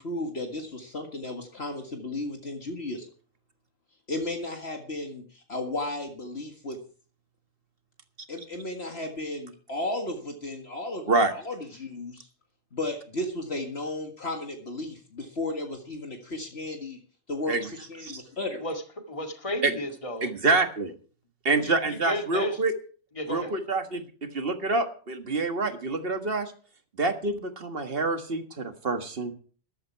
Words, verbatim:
proved that this was something that was common to believe within Judaism. It may not have been a wide belief with. It, it may not have been all of within all of right. all the Jews, but this was a known, prominent belief before there was even a Christianity. The word exactly. Christianity was uttered. What's what's crazy is though exactly. And jo- and Josh, real quick, yeah, real ahead. quick, Josh, if, if you look it up, it'll be a right. If you look it up, Josh, that didn't become a heresy to the first century.